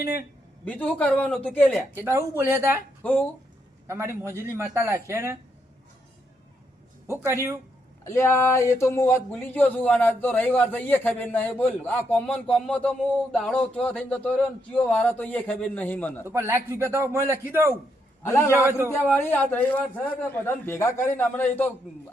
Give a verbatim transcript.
બીજું શું કરવાનું તું કે લે એ હું બોલ્યા હતા હું તમારી મોજલી માતા લાગશે ને શું કર્યું અલ્યા એ તો હું વાત ભૂલી ગયો છું અને આજ તો રવિવાર તો એ ખબર નહીં બોલ આ કોમન કોમમાં તો હું દાડો ચો થઈને જતો રહ્યો ને ચિયો વાળા તો એ ખબર નહીં મને તો પણ લાખ રૂપિયા તો મેં લખી દઉં અલા લાખ રૂપિયા વાળી આ રવિવાર છે બધાને ભેગા કરીને હમણાં એ તો